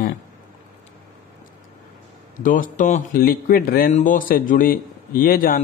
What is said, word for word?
दोस्तों liquid rainbow से जुड़ी ये जान